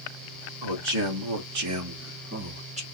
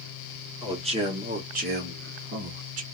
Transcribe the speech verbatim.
Oh, Jim. Oh, Jim. Oh,